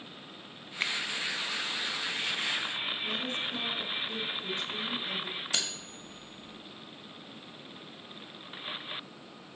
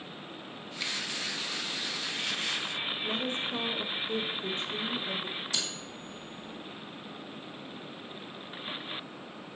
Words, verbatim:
What is called a fruit booty or